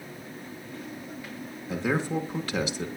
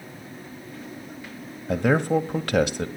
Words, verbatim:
I therefore protested